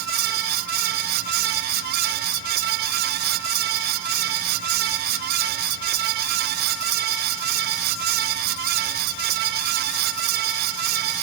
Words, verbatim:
(no speech)